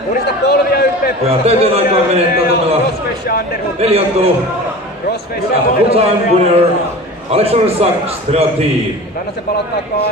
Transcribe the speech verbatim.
Purista polvia yhteen. Ja täyteen aikaan menettää tunnella neljättu. Full time winner Alexander Sachs, Trail Team. Tänne se palauttaa